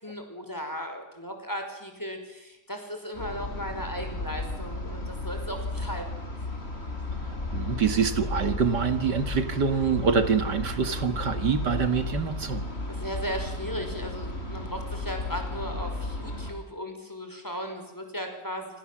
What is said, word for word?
oder Blogartikel, das ist immer noch meine Eigenleistung und das soll's auch bleiben. Mhm. Wie siehst du allgemein die Entwicklung oder den Einfluss von K I bei der Mediennutzung? Sehr, sehr schwierig. Also, man braucht sich ja grad nur auf YouTube umzuschauen. Es wird ja quasi